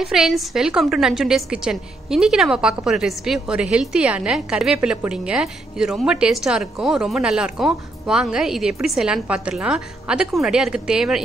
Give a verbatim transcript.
Hi friends, welcome to Nanchunde's kitchen. இன்னைக்கு நம்ம பார்க்க போற ரெசிபி ஒரு ஹெல்தியான கறிவேப்பிலை பொடிங்க. இது ரொம்ப டேஸ்டா இருக்கும், ரொம்ப நல்லா இருக்கும். வாங்க இது எப்படி செய்யலாம்னு பாத்துறலாம். அதுக்கு முன்னாடி அதுக்கு தேவை